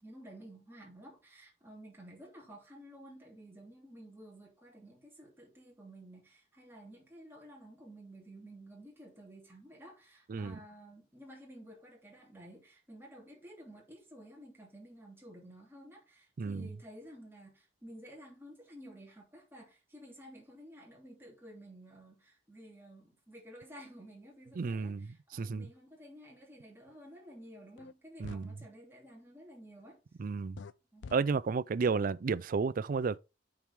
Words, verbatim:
Thì lúc đấy mình hoảng lắm, ờ, mình cảm thấy rất là khó khăn luôn, tại vì giống như mình vừa vượt qua được những cái sự tự ti của mình này, hay là những cái nỗi lo lắng của mình bởi vì mình giống như kiểu tờ giấy trắng vậy đó. Ừm, À, nhưng mà khi mình vượt qua được cái đoạn đấy, mình bắt đầu biết viết được một ít rồi á, mình cảm thấy mình làm chủ được nó hơn á, thì ừm, thấy rằng là mình dễ dàng hơn rất là nhiều để học á. Và khi mình sai mình không thấy ngại nữa, mình tự cười mình, ờ, vì, ờ, vì cái lỗi sai của mình á. Ví dụ vậy á, ừm. ờ, mình không có thấy ngại nữa thì thấy đỡ hơn rất là nhiều, đúng không? Cái việc học nó Ừm, trở nên dễ dàng hơn rất là nhiều ấy. ừm. Ơ, nhưng mà có một cái điều là điểm số của tớ không bao giờ